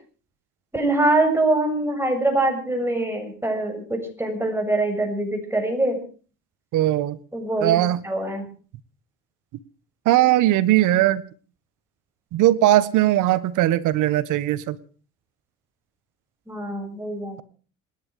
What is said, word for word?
फिलहाल तो हम हैदराबाद में कल कुछ टेम्पल वगैरह इधर विजिट करेंगे, तो तो वो ही हाँ, सोचा हुआ है। हाँ ये भी है, जो पास में हो वहां पे पहले कर लेना चाहिए सब। हाँ वही बात।